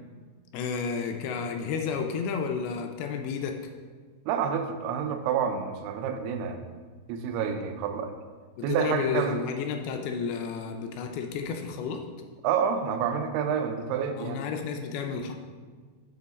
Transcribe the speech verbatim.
آه، كأجهزة او كده ولا بتعمل بايدك؟ لا هنضرب هنضرب طبعا، مش هنعملها بايدينا يعني. في في زي خلاص، في زي بتضرب حاجه كده. العجينة بتاعت ال بتاعت الكيكة في الخلاط؟ اه اه انا بعملها كده دايما، دي طريقتي انا يعني. عارف ناس بتعمل